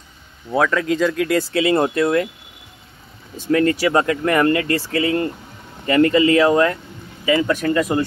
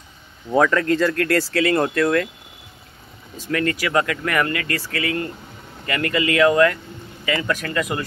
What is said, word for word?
water geyser की descaling होते हुए इसमें नीचे बकेट में हमने डिस्केलिंग केमिकल लिया हुआ है, टेन परसेंट का सोल्यूशन